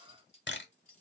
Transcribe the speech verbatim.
(no speech)